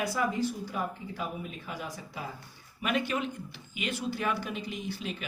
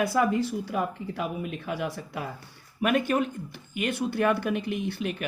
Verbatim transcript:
ऐसा भी सूत्र आपकी किताबों में लिखा जा सकता है। मैंने केवल ये सूत्र याद करने के लिए इसलिए